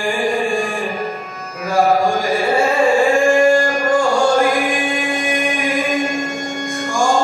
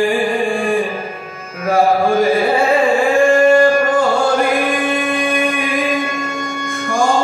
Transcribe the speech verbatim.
রাখরে